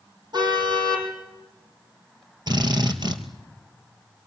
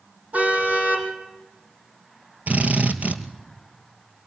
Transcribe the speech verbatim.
(no speech)